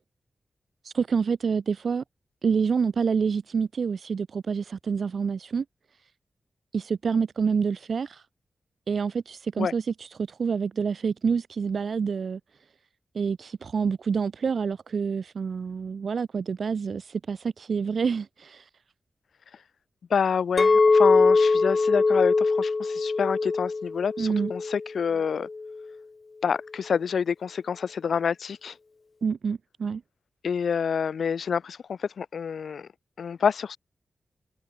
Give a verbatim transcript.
Je trouve qu'en fait, heu, des fois, les gens n'ont pas la légitimité aussi de propager certaines informations. Ils se permettent quand même de le faire et en fait, c'est comme Ouais. ça aussi que tu te retrouves avec de la fake news qui se balade, heu et qui prend beaucoup d'ampleur alors que enfin, voilà quoi, de base, c'est pas ça qui est vrai. Bah, ouais, enfin, je suis assez d'accord avec toi. Franchement, c'est super inquiétant à ce niveau-là, surtout Mmh. qu'on sait que, bah, que ça a déjà eu des conséquences assez dramatiques Mmh mh. Ouais. et heu, mais j'ai l'impression qu'en fait, on on on passe sur